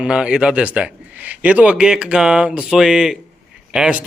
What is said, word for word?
ਇਹਦਾ ਦਿਸਦਾ। ਇਹ ਤੋਂ ਅੱਗੇ ਇੱਕ ਗਾਂ ਦੱਸੋ, ਇਹ ਇਸ